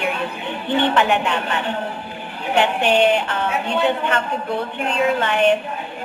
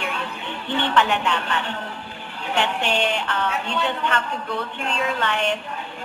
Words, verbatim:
hindi pala dapat. Kasi um, you just have to go through your life